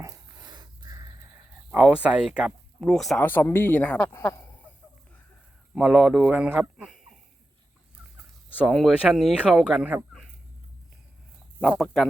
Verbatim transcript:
เอาใส่กับลูกสาวซอมบี้นะครับมารอดูกันครับสองเวอร์ชันนี้เข้ากันครับรับประกัน